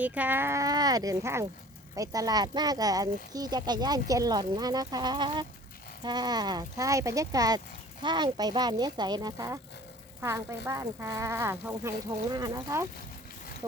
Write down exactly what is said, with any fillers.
ดีค่ะเดินทางไปตลาดมากกันขี่จักรยานเจนหล่อนมานะคะค่ะถ่ายบรรยากาศทางไปบ้านเนี้ยใสนะคะทางไปบ้านค่ะทงไฮทงหน้านะคะ